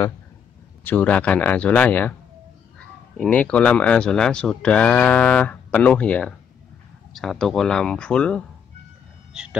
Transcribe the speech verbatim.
Juragan Azolla ya. Ini kolam Azolla sudah penuh ya, satu kolam full sudah